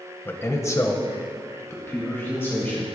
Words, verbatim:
but in itself, the pure sensation